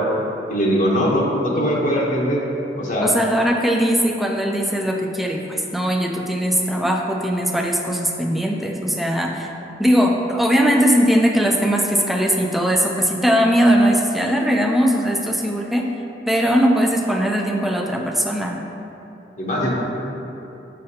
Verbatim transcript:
Y le digo, no, no, no te voy a poder atender. O O sea, sea, a la hora que él dice, cuando él dice es lo que quiere, pues no, oye, tú tienes trabajo, tienes varias cosas pendientes, o sea, digo, obviamente se entiende que los temas fiscales y todo eso, pues sí te da miedo, ¿no? Dices, ya la regamos, o sea, esto sí urge, pero no puedes disponer del tiempo de la otra persona. y más